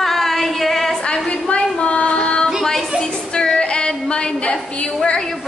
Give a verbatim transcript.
Hi, yes, I'm with my mom, my sister, and my nephew. Where are you?